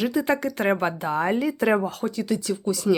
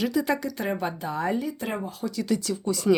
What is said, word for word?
Жити так і треба далі, треба хотіти ці вкусні